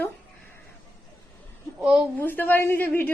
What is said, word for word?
ও বুঝতে পারিনি যে ভিডিও